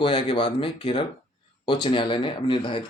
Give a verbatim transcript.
कोया के बाद में केरल उच्च न्यायालय ने अब निर्धारित